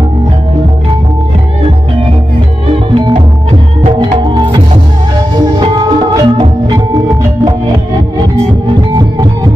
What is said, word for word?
(no speech)